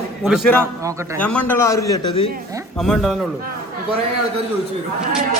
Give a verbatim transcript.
മുബിഷിറ ഞാൻ മണ്ടള ആരും ചേട്ടത് അമ്മ ഉണ്ടാകാനുള്ളൂ കുറെ ആൾക്കാർ ചോദിച്ചു വരും.